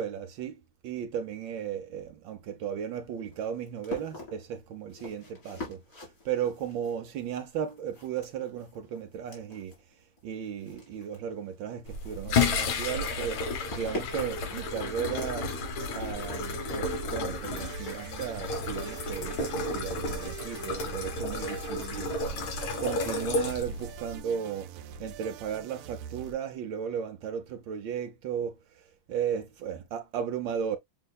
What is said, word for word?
Sí, y también, eh, eh, aunque todavía no he publicado mis novelas, ese es como el siguiente paso. Pero como cineasta eh, pude hacer algunos cortometrajes y, y, y dos largometrajes que estuvieron en los festivales, pero digamos que mi carrera uh, bueno, como cineasta, digamos que continuar buscando entre pagar las facturas y luego levantar otro proyecto. Eh, fue abrumador.